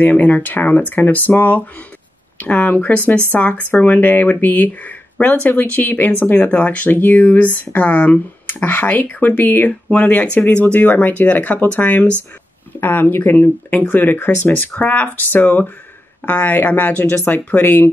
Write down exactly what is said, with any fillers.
in our town that's kind of small. Um, Christmas socks for one day would be relatively cheap and something that they'll actually use. Um, a hike would be one of the activities we'll do. I might do that a couple times. Um, you can include a Christmas craft. So I imagine just like putting